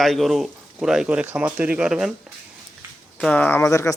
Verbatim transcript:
গাই গরু কুড়াই করে খামার তৈরি করবেন। তা আমাদের কাছ